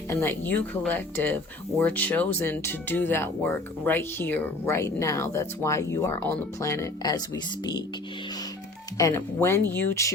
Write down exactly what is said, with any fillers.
and that you collective were chosen to do that work right here, right now. That's why you are on the planet as we speak. And when you choose